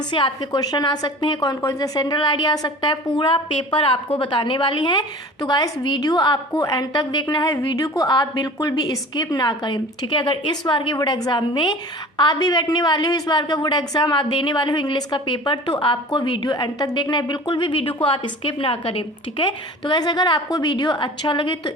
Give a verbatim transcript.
से आपके क्वेश्चन आ सकते हैं, कौन कौन से सेंट्रल आइडिया आ सकता है, पूरा पेपर आपको बताने वाली हैं। तो गाइस वीडियो आपको एंड तक देखना है, वीडियो को आप बिल्कुल भी स्किप ना करें, ठीक है। अगर इस बार के बोर्ड एग्जाम में आप भी बैठने वाले हो, इस बार का बोर्ड एग्जाम आप देने वाले हो इंग्लिश का पेपर, तो आपको वीडियो एंड तक देखना है, बिल्कुल भी वीडियो को आप स्किप ना करें, ठीक है। तो गाइस अगर आपको वीडियो अच्छा लगे तो